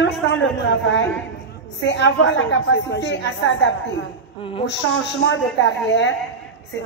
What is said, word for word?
Dans le travail, c'est avoir la capacité à s'adapter au changement de carrière